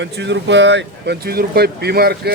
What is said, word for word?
पंचवीस रुपये पंचवीस रुपये पी मार्क